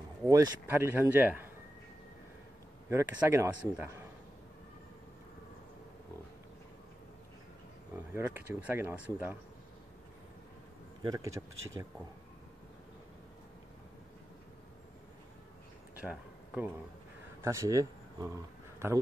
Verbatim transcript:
오월 십팔일 현재 이렇게 싹이 나왔습니다. 이렇게 지금 싹이 나왔습니다. 이렇게 접붙이기 했고, 자, 그럼 다시 어, 다른